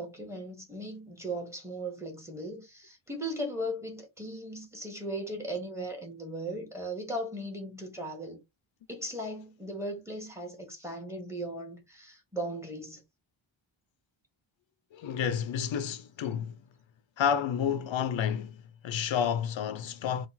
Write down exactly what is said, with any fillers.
documents make jobs more flexible. People can work with teams situated anywhere in the world uh, without needing to travel. It's like the workplace has expanded beyond boundaries. Yes, business too have moved online. Uh, Shops are starting